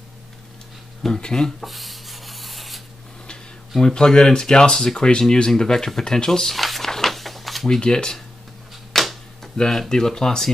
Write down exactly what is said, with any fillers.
Okay. When we plug that into Gauss's equation using the vector potentials, we get that the Laplacian